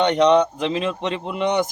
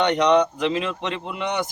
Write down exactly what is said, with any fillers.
ह्या जमिनीवर परिपूर्ण